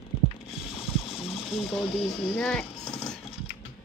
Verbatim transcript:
Tinkle these nuts.